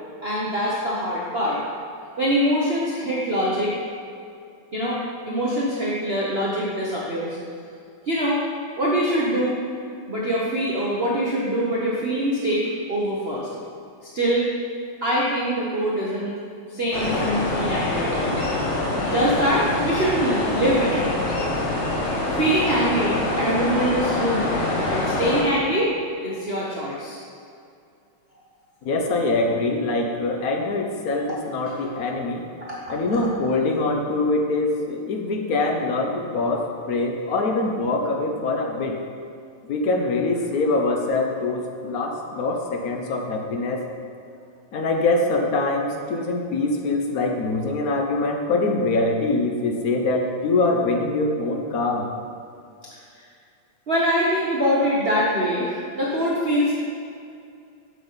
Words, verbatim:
And that's the hard part. When emotions hit logic, you know, emotions hit lo- logic disappears. You know what you should do, but your feel or what you should do, but your feelings take over first. Still, I think the quote isn't saying we shouldn't feel anger at all. Just that we shouldn't live with it. Feeling angry at a moment is good, but staying angry is your choice. Yes, I agree. Like, uh, anger itself is not the enemy, and you know, holding on to it is if we can learn to pause, breathe, or even walk away for a bit, we can really save ourselves those last lost seconds of happiness. And I guess sometimes choosing peace feels like losing an argument, but in reality, if we say that you are winning your own calm. When I think about it that way, the quote feels